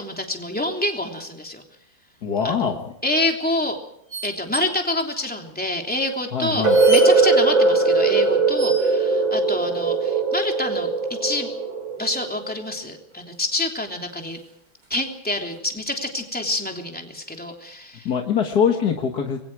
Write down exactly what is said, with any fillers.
供たちもよん言語を話すんですよ。わ英語、えーと、マルタ語がもちろんで、英語と、はいはい、めちゃくちゃなまってますけど、英語と、あとあのマルタの一場所分かります？あの地中海の中に点ってあるめちゃくちゃちっちゃい島国なんですけど、まあ、今正直に告白